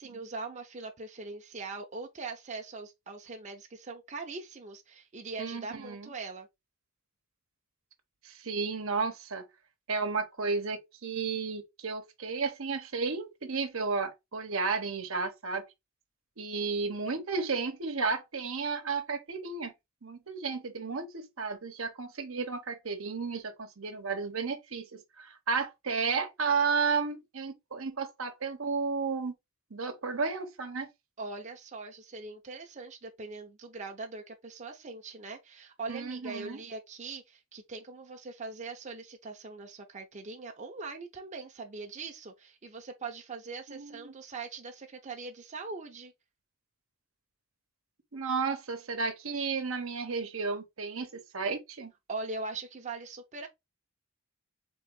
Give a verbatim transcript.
Sim, usar uma fila preferencial ou ter acesso aos aos remédios que são caríssimos, iria ajudar muito Uhum. ela. Sim, nossa, é uma coisa que que eu fiquei, assim, achei incrível a olharem já, sabe. E muita gente já tem a a carteirinha, muita gente de muitos estados já conseguiram a carteirinha, já conseguiram vários benefícios, até, ah, enco encostar pelo do por doença, né. Olha só, isso seria interessante dependendo do grau da dor que a pessoa sente, né. Olha amiga, eu Uhum. li aqui que tem como você fazer a solicitação da sua carteirinha online também, sabia disso? E você pode fazer Hum. acessando o site da Secretaria de Saúde. Nossa, será que na minha região tem esse site? Olha, eu acho que vale super